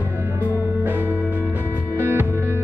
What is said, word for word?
(no speech)